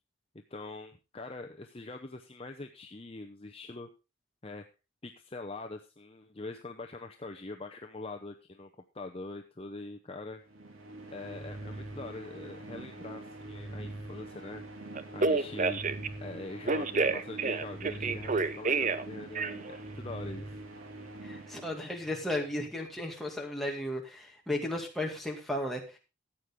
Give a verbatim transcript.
Então, cara, esses jogos assim mais antigos, estilo é, pixelado assim, de vez em quando bate a nostalgia, eu baixo o emulador aqui no computador e tudo, e cara, é, é, é muito da hora é, relembrar assim a infância, né? A Old gente message. é, joga, Wednesday, passa os dias jogando, assim, relaxa, não vai ten fifty-three a m. trabalhando, é, é muito da hora isso. Saudade dessa vida que eu não tinha responsabilidade nenhuma. Bem que nossos pais sempre falam, né?